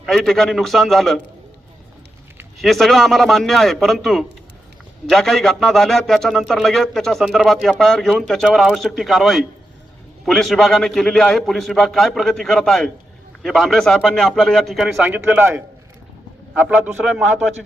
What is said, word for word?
काही ठिकाणी नुकसान झालं, हे सगळं आम्हाला मान्य आहे, परंतु ज्या काही घटना झाल्या त्याच्यानंतर लगेच त्याच्या संदर्भात एफ आय आर घेऊन त्याच्यावर आवश्यक ती कारवाई पोलीस विभागाने केलेली आहे. पोलीस विभाग काय प्रगती करत आहे हे भामरे साहेबांनी आपल्याला या ठिकाणी सांगितलेलं आहे. आपला दुसरा महत्त्वाची